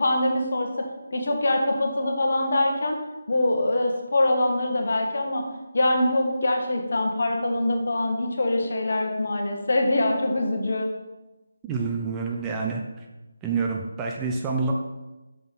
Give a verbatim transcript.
Pandemi sonrası birçok yer kapatıldı falan derken bu e, spor alanları da belki ama yani yok gerçekten park alanında falan hiç öyle şeyler yok maalesef ya çok üzücü. Hmm, Yani bilmiyorum. Belki de İstanbul'da